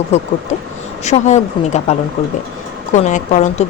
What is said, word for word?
উপভোগ করতে সহায়ক ভূমিকা পালন করবে। কোনো এক পরন্ত